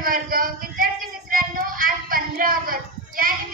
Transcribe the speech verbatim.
वर्ग विद्यार्थी मित्रांनो, आज पंधरा ऑगस्ट या